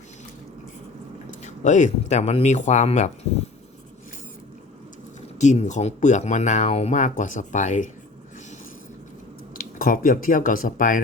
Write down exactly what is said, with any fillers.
เอ้ยแต่มันมีความแบบกลิ่นของเปลือกมะนาวมากกว่าสไปซ์ขอเปรียบเทียบกับสไปซ์